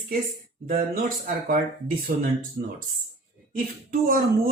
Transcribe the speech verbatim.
case, the notes are called dissonant notes. If two or more